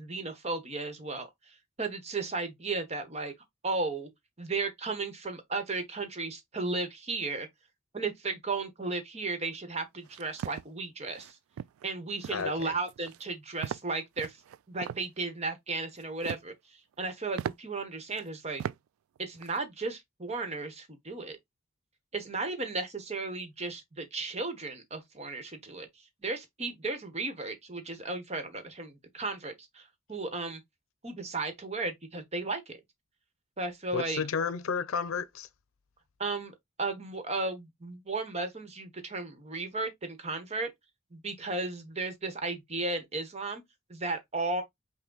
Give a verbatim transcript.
xenophobia as well. Because it's this idea that, like, oh, they're coming from other countries to live here. And if they're going to live here, they should have to dress like we dress. And we shouldn't Okay. allow them to dress like they're like they did in Afghanistan or whatever. And I feel like what people don't understand is like it's not just foreigners who do it. It's not even necessarily just the children of foreigners who do it. There's peop there's reverts, which is oh, you probably don't know the term, the converts, who um who decide to wear it because they like it. But I feel What's the like term for converts? um uh, more uh, more Muslims use the term revert than convert because there's this idea in Islam that all